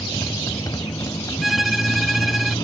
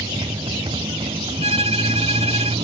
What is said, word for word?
(no speech)